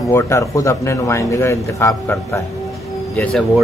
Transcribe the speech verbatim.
Voter खुद अपने नुमाइंदे का इंतखाब करता है। जैसे वोट